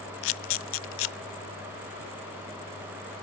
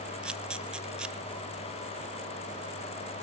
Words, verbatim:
(no speech)